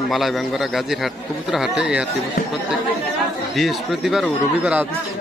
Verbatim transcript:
মালাইভাঙ্গরা গাজীরহাট কবুতর হাটে এই হাটটি প্রত্যেক বৃহস্পতিবার ও রবিবার আজ